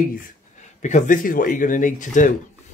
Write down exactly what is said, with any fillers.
because this is what you're going to need to do.